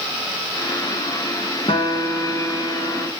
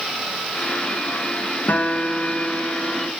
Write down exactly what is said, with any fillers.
(no speech)